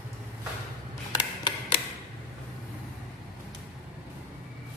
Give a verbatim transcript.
(no speech)